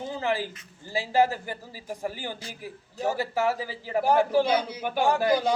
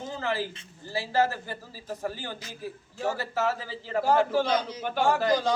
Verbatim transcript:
ਹੋਣ ਵਾਲੀ ਲੈਂਦਾ ਤੇ ਫਿਰ ਤੁੰਦੀ ਤਸੱਲੀ ਹੁੰਦੀ ਹੈ ਕਿ ਕਿਉਂਕਿ ਤਲ ਦੇ ਵਿੱਚ ਜਿਹੜਾ ਬੰਦਾ ਡੁੱਬਿਆ ਉਹਨੂੰ ਪਤਾ ਹੁੰਦਾ ਹੈ